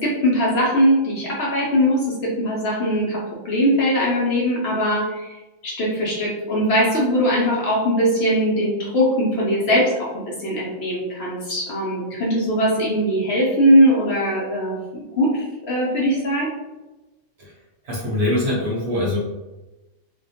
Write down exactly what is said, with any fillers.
Gibt 'n paar Sachen, die ich abarbeiten muss. Es gibt 'n paar Sachen 'n paar Problemfelder in meinem Leben, aber Stück für Stück. Und weißt du, wo du einfach auch 'n bisschen den Druck von dir selbst auch 'n bisschen entnehmen kannst? Ähm, könnte so was irgendwie helfen oder, äh, gut f äh, für dich sein? Ja, das Problem ist halt irgendwo also